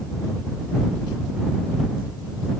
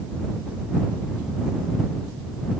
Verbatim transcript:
(no speech)